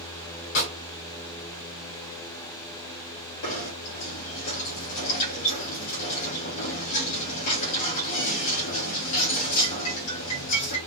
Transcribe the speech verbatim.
(no speech)